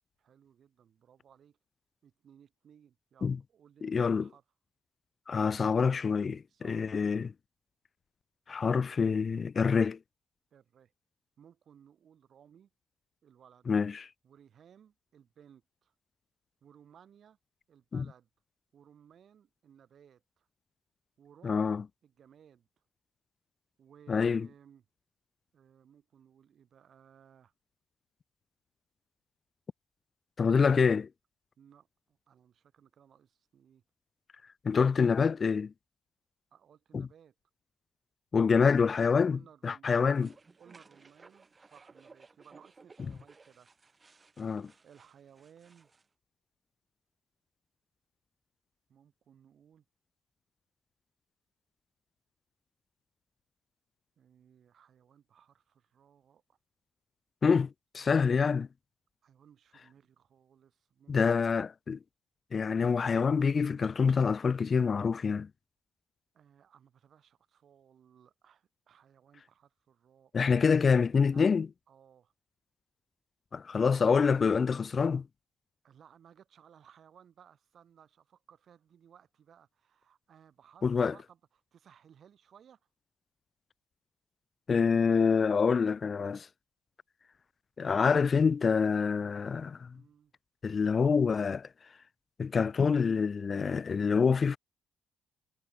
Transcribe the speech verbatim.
حلو جدا، برافو عليك. اتنين اتنين. يلا قول لي انت بقى يلا، حرف. هصعبلك شوية. صعب. آه، حرف الر. الر. ممكن نقول رامي الولد، ماشي. وريهام البنت، ورومانيا البلد، ورمان النبات، ورمح اه، الجماد، و ايوه. آه، ممكن نقول ايه بقى؟ طب فاضل لك ايه؟ لا، انا مش فاكر ان كده ناقصني ايه. انت قلت النبات ايه؟ آه، قلت نبات. والجماد والحيوان. قلنا الرمان. الحيوان. قلنا الرمان صح، النبات يبقى ناقصني الحيوان كده. اه. الحيوان ممكن نقول إيه؟ حيوان بحرف الراء. مم. سهل يعني. حيوان مش في دماغي خالص، ممكن ده نقول يعني هو حيوان بيجي في الكرتون بتاع الأطفال كتير، معروف يعني. آه انا ما بتابعش اطفال. حيوان بحرف الراء. احنا كده كام؟ اتنين اتنين. اه. خلاص اقول لك ويبقى انت خسران. لا، ما جاتش على الحيوان بقى، استنى عشان افكر فيها، اديني وقتي بقى. آه خد بحرف الراء. وقت. طب تسهلها لي شوية. اه، اقول لك انا بس. عارف انت مم. اللي هو الكرتون اللي, اللي هو فيه